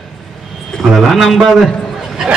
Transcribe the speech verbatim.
அதெல்லாம் நம்பாத.